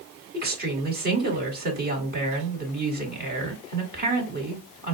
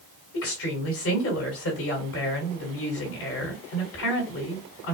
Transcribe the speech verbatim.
"Extremely singular," said the young Baron with a musing air, and apparently